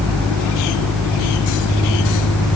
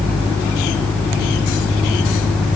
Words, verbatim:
(no speech)